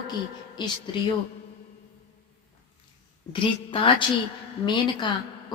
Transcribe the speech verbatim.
की स्त्रियों, घृताची, मेनका